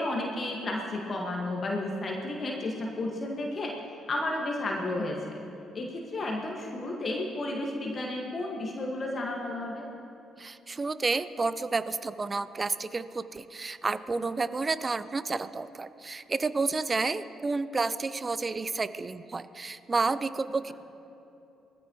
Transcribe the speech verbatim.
অনেকেই প্লাস্টিক কমানো বা রিসাইক্লিং এর চেষ্টা করছেন দেখে আমারও বেশ আগ্রহ হয়েছে। এক্ষেত্রে একদম শুরুতেই পরিবেশ বিজ্ঞানের কোন বিষয়গুলো জানা ভালো হবে? শুরুতে বর্জ্য ব্যবস্থাপনা, প্লাস্টিকের ক্ষতি আর পুনর্ব্যবহারের ধারণা জানা দরকার। এতে বোঝা যায় কোন প্লাস্টিক সহজে রিসাইকেলিং হয় বা বিকল্প কি।